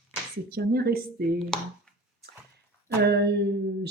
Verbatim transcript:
C'est qu'il y en est resté. Euh,